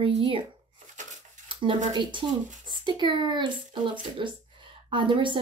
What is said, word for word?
for a year. Number eighteen, stickers. I love stickers. Uh, number